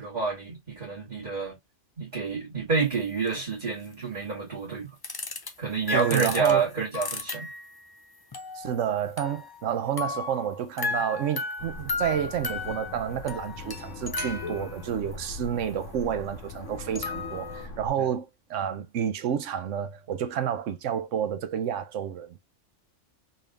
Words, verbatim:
的话，你你可能你的你给你被给予的时间就没那么多，对吧？可能你要跟人家跟人家分享。是的，当然后那时候呢，我就看到，因为在在美国呢，当然那个篮球场是最多的，就是有室内的、户外的篮球场都非常多。然后呃，羽球场呢，我就看到比较多的这个亚洲人。